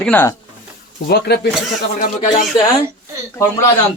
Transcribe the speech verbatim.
ठीक ना। वक्र पृष्ठ के क्षेत्रफल का हम लोग क्या जानते हैं, फॉर्मूला जानते हैं।